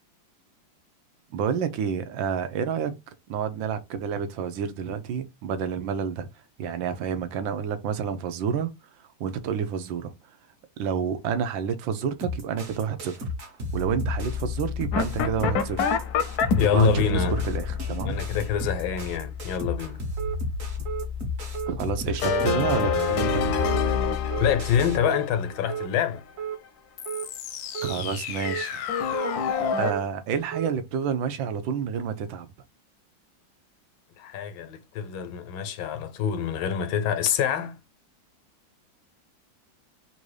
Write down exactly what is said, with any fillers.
بقول لك ايه آه ايه رأيك نقعد نلعب كده لعبة فوازير دلوقتي بدل الملل ده؟ يعني افهمك، انا اقول لك مثلا فزورة وانت تقول لي فزورة. لو انا حليت فزورتك يبقى انا كده واحد صفر، ولو انت حليت فزورتي يبقى انت كده واحد صفر، يلا وهنشوف السكور بينا. في الاخر. تمام. انا كده كده زهقان يعني، يلا بينا. خلاص قشطة، ابتدي أنا ولا تبتدي انت؟ لا ابتدي انت بقى، انت اللي اقترحت اللعبة. خلاص ماشي. آه ايه الحاجة اللي بتفضل ماشية على طول من غير ما تتعب؟ الحاجة اللي بتفضل م- ماشية على طول من غير ما تتعب، الساعة.